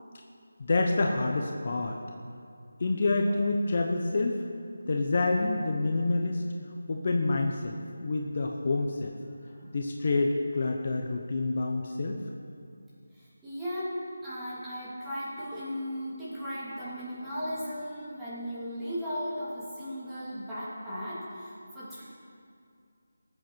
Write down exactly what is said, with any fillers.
That's the hardest part. Interacting with travel self, the resilient, the minimalist, open mind self with the home self, the straight, clutter, routine bound self. Yep, and I try to integrate the minimalism when you live out of a single backpack for three.